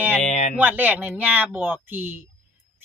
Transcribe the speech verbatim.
แม่นงวดแรกเนี่ยย่าบอกที่